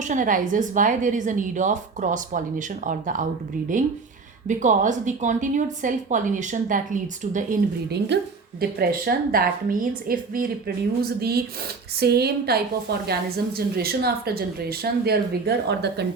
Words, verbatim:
question arises why there is a need of cross-pollination or the outbreeding. Because the continued self-pollination that leads to the inbreeding depression. That means if we reproduce the same type of organisms generation after generation, their vigor or the